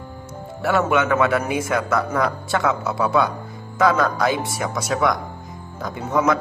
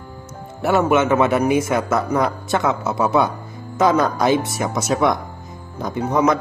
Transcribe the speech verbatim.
Dalam bulan Ramadan ini saya tak nak cakap apa-apa, tak nak aib siapa-siapa. Nabi Muhammad